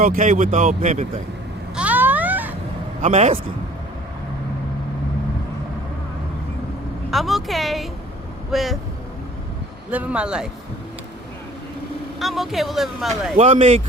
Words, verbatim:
Okay with the whole pimping thing? Uh, I'm asking. I'm okay with living my life. I'm okay with living my life. Well, I mean,